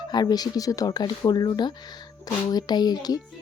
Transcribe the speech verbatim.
আর বেশি কিছু তরকারি করলো না, তো এটাই আর কি।